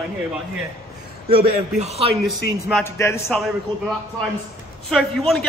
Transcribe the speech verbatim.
Right here, right here. A little bit of behind the scenes magic there. This is how they record the lap times. So if you want to get